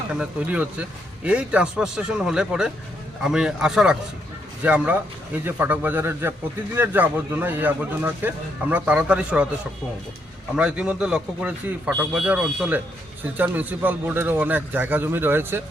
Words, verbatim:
এখানে তৈরি হচ্ছে। এই ট্রান্সফার স্টেশন হলে পরে আমি আশা রাখছি যে আমরা এই যে ফাটক বাজারের যে প্রতিদিনের যে আবর্জনা, এই আবর্জনাকে আমরা তাড়াতাড়ি সরাতে সক্ষম হব। আমরা ইতিমধ্যে লক্ষ্য করেছি ফাটক বাজার অঞ্চলে শিলচর মিউনিসিপ্যাল বোর্ডেরও অনেক জায়গা জমি রয়েছে।